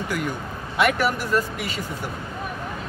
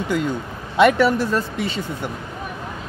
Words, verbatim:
to you. I term this as speciesism.